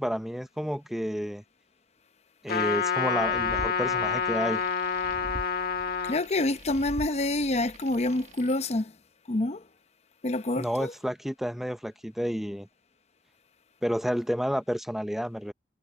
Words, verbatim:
para mí es como que eh, es como la, el mejor personaje que hay. Creo que he visto memes de ella, es como bien musculosa, ¿no? Pelo corto. No, es flaquita, es medio flaquita y... Pero, o sea, el tema de la personalidad me refiero.